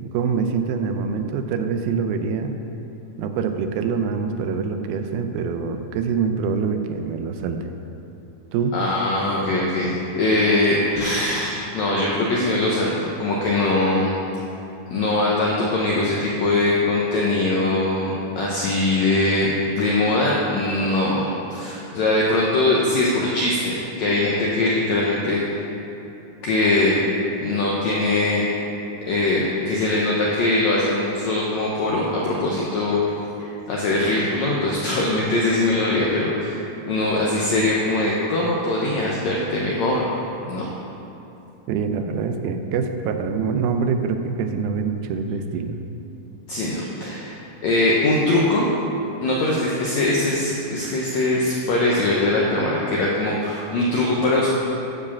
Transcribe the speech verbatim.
cómo me siento en el momento, tal vez sí lo vería, no para aplicarlo, nada más para ver lo que hace, pero casi es muy probable que me lo salte. ¿Tú? Ah, ok, ok. Eh, no, yo creo que sí me lo salto. Como que no, no va tanto conmigo ese tipo de contenido así de, de moda. No. O sea, de pronto sí es por chiste, que hay gente que literalmente que no tiene, eh, que se les nota que lo hacen solo como por a propósito hacer el ridículo. Entonces probablemente ese sí me lo vería, pero uno así serio como de ¿cómo podías verte mejor? No. Sí, la verdad es que casi para un hombre creo que casi no ve mucho de ese estilo. Sí, no. Eh, un truco, no, pero ese, ese, ese es, es que este es parecido al de la cámara, que era como un truco para